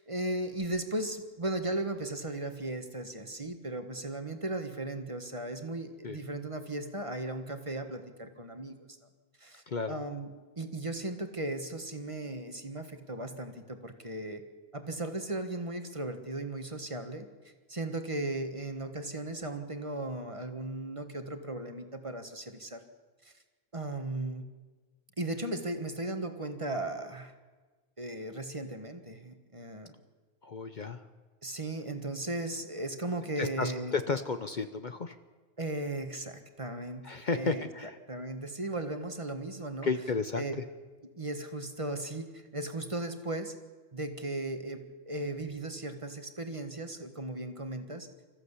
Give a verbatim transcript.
Eh, y después, bueno, ya luego empecé a salir a fiestas y así, pero pues el ambiente era diferente, o sea, es muy Sí, diferente una fiesta a ir a un café a platicar con amigos, ¿no? claro. Am, y, y yo siento que eso sí me, sí me afectó bastantito porque a pesar de ser alguien muy extrovertido y muy sociable, siento que en ocasiones aún tengo alguno que otro problemita para socializar. Am, y de hecho me estoy, me estoy dando cuenta eh, recientemente. eh, Oh, ya. sí, entonces es como Te estás te que... estás conociendo mejor. Exactamente, exactamente. Sí, volvemos a lo mismo, Qué ¿no? interesante. Eh, y es justo, sí, es justo después de que he, he vivido ciertas experiencias, como bien comentas,